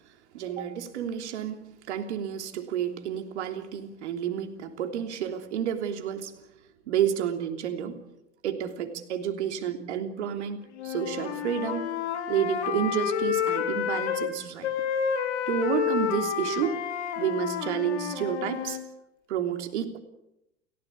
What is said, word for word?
Gender discrimination continues to create inequality and limit the potential of individuals based on their gender. It affects education, employment, social freedom, leading to injustice and imbalance in society. To overcome this issue, we must challenge stereotypes, promote equality